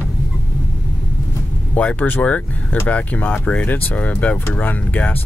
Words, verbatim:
Wipers work. They're vacuum operated, so I bet if we run gas